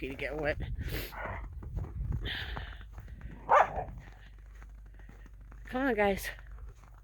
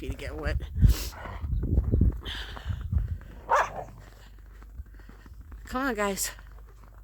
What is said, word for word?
gonna get wet. Come on, guys.